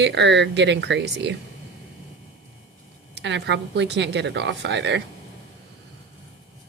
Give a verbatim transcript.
are getting crazy. And I probably can't get it off either.